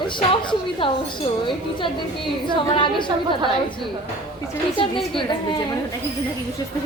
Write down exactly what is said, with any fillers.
সব সুবিধা অবশ্যই টিচারদেরকে সবার আগে সুবিধা দেওয়া উচিত টিচারদেরকে